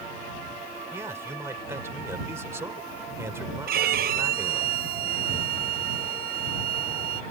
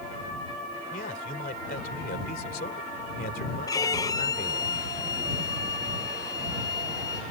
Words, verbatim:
Yes, you might fetch me a piece of soap, answered Mutt laughingly.